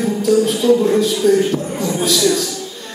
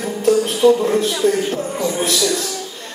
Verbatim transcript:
Temos todo o respeito para com vocês.